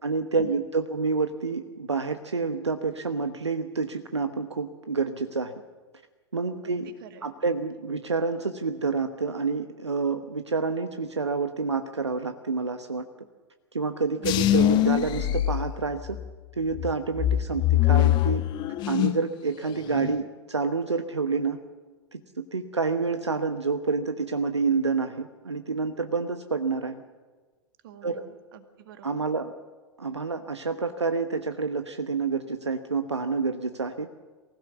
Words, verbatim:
आणि त्या युद्धभूमीवरती बाहेरच्या युद्धापेक्षा मधले युद्ध जिंकणं आपण खूप गरजेचं आहे. मग ते अगदी खरं आहे. आपल्या वि विचारांचंच युद्ध राहतं आणि अ, विचारांनीच विचारावरती मात करावी लागते मला असं वाटतं. किंवा कधी-कधी त्या युद्धाला नुसतं पाहत राहायचं, ते युद्ध ऑटोमॅटिक संपते. कारण की आम्ही जर एखादी गाडी चालू जर ठेवली ना, ती ती काही वेळ चालेल जोपर्यंत तिच्यामध्ये इंधन आहे आणि ती नंतर बंदच पडणार आहे. हो, तर अगदी बरोबर. आम्हाला आम्हाला अशा प्रकारे त्याच्याकडे लक्ष देणं गरजेचं आहे किंवा पाहणं गरजेचं आहे.